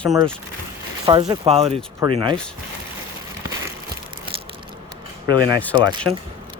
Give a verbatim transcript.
customers. As far as the quality, it's pretty nice. Really nice selection.